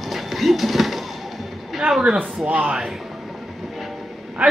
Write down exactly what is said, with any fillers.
Now we're gonna fly.